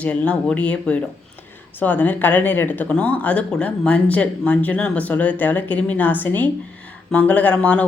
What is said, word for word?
எல்லாம் ஓடியே போயிடும். ஸோ அதேமாதிரி கடல் நீர் எடுத்துக்கணும். அது கூட மஞ்சள் மஞ்சளும் நம்ம சொல்லவே தேவையில்ல, கிருமி நாசினி, மங்களகரமான